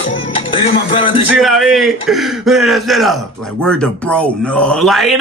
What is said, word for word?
You see what I mean? Like, word to bro, no. Like,